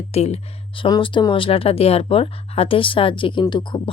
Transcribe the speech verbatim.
তেল। সমস্ত মশলাটা দেওয়ার পর হাতের সাহায্যে কিন্তু খুব